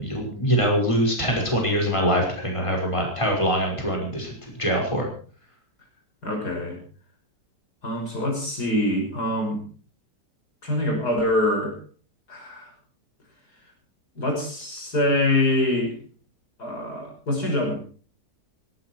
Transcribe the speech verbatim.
you'll, you know, lose ten to twenty years of my life, depending on however much, however long I'm thrown into jail for. Okay. Um, so let's see. Um, trying to think of other. Let's say. Uh, let's change up.